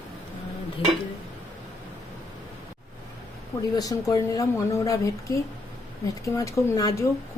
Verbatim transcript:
ঢেকে পরিবেশন করে নিলাম মনোহরা ভেটকি। ভেটকি মাছ খুব নাজুক।